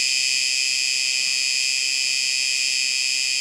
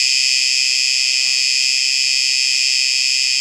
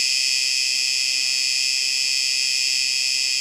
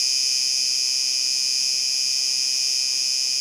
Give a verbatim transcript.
(no speech)